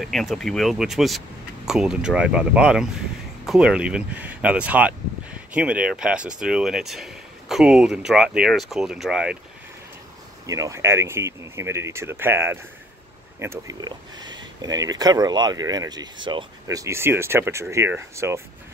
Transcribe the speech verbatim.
enthalpy wheel, which was cooled and dried by the bottom, cool air leaving. Now this hot, humid air passes through, and it's cooled and dry. The air is cooled and dried, you know, adding heat and humidity to the pad enthalpy wheel. And then you recover a lot of your energy. So there's, you see there's temperature here. So if